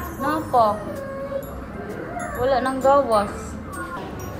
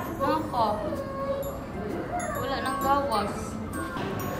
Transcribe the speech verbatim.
Napa? Wala nang gawas.